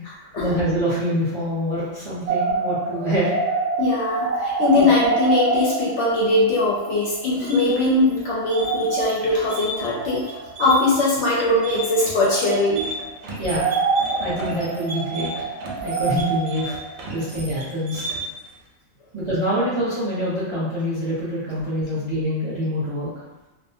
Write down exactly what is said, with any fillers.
the hassle of uniform or something, what to wear. Yeah, in the nineteen eighties, people needed the office. In maybe in coming future in two thousand thirty, offices might only exist virtually. Yeah, I think that will be great, according to me, if this thing happens. Because nowadays also many of the companies, reputed companies, are giving remote work.